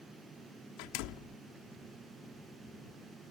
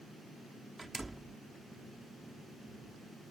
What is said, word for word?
(no speech)